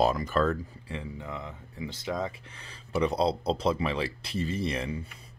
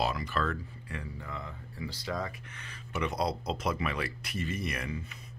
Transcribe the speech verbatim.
bottom card in uh, in the stack. But if I'll, I'll plug my like T V in